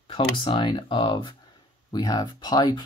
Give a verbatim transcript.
cosine of, we have pi